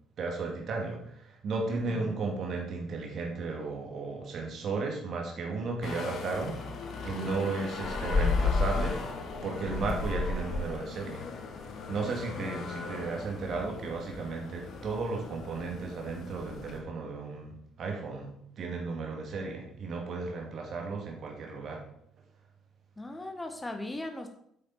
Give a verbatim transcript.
pedazo de titanio. No tiene un componente inteligente o, o sensores más que uno que ya adaptaron, que no es este, reemplazable porque el marco ya tiene el número de serie. No sé si te, si te has enterado que básicamente todos los componentes adentro del teléfono de un iPhone tienen número de serie y no puedes reemplazarlos en cualquier lugar. Ah, no sabía, no,